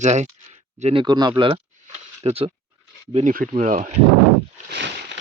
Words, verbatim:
आहे, जेणेकरून आपल्याला त्याचं बेनिफिट मिळावं.